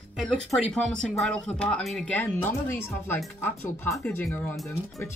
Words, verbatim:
It looks pretty promising right off the bat. I mean, again, none of these have like actual packaging around them, which